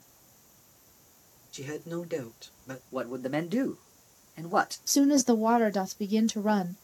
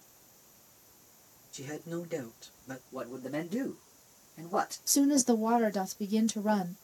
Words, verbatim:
She had no doubt but what would the men do, and what? Soon as the water doth begin to run,